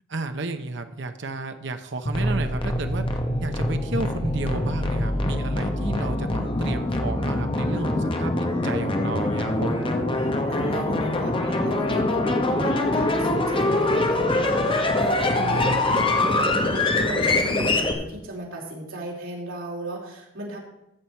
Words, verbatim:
อา แล้วอย่างงี้ครับ อยากจะ อยากขอคำแนะนำหน่อยครับ ถ้าเกิดว่าอยากจะไปเที่ยวคนเดียวบ้างเนี่ยครับ มีอะไรที่เราจะต้องเตรียมพร้อมบ้างครับ ในเรื่องของสภาพจิตใจของเรา อย่างเงี้ยครับผม? ที่จะมาตัดสินใจแทนเราเนาะ มันทำ